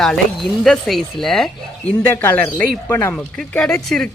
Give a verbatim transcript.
இந்த சைஸ்ல இந்த கலர்ல இப்போ நமக்கு கிடைச்சிருக்கு.